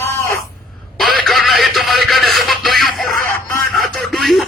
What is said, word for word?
Oleh karena itu mereka disebut duyufur rahman atau duyuf